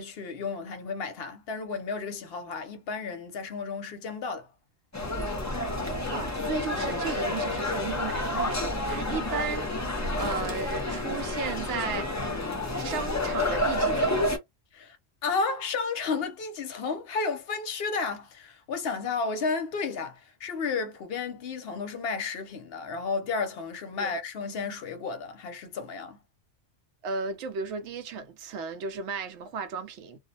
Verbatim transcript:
去拥有它，你会买它。但如果你没有这个喜好的话，一般人在生活中是见不到的。所以就是这个是它容易买到的，一般呃出现在商场的第几层啊？商场的第几层还有分区的呀？我想一下，我先对一下，是不是普遍第一层都是卖食品的，然后第二层是卖生鲜水果的，还是怎么样？呃，就比如说第一层层就是卖什么化妆品，